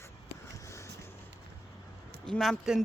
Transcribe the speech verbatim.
I mam ten